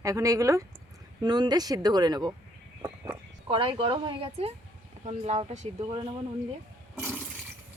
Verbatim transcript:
এখন এগুলো নুন দিয়ে সিদ্ধ করে নেব। কড়াই গরম হয়ে গেছে, এখন লাউটা সিদ্ধ করে নেব নুন দিয়ে।